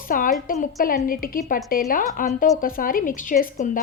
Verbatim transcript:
Salt ముక్కలన్నిటికీ పట్టేలా అంతా ఒకసారి మిక్స్ చేసుకుందాం.